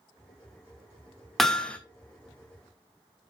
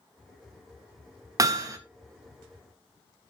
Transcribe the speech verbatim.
(no speech)